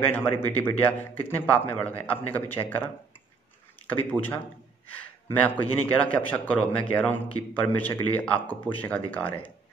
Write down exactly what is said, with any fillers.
बहन, हमारी बेटी बेटियाँ कितने पाप में बढ़ गए, आपने कभी चेक करा, कभी पूछा? मैं आपको ये नहीं कह रहा कि आप शक करो, मैं कह रहा हूँ कि परमेश्वर के लिए आपको पूछने का अधिकार है।